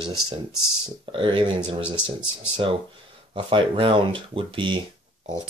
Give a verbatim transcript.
resistance, or aliens and resistance. So a fight round would be all